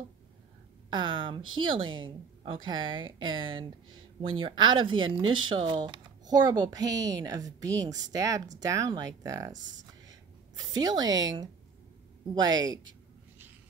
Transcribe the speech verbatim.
um, healing, okay, and when you're out of the initial horrible pain of being stabbed down like this, feeling like